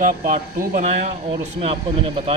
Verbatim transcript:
का part two बनाया और उसमें आपको मैंने बताया